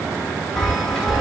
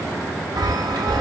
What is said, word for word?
(no speech)